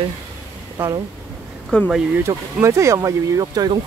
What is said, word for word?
大佬，佢唔係搖搖欲，唔係即係又唔係搖搖欲墜咁。